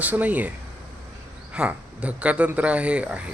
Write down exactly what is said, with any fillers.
असं नाही आहे. हां, धक्कातंत्र आहे आहे